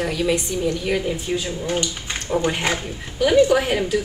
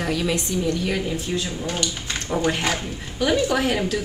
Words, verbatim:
You may see me in here, the infusion room, or what have you. But let me go ahead and do